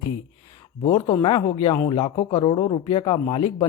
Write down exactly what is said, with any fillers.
थी। बोर तो मैं हो गया हूँ, लाखों करोड़ों रुपये का मालिक बन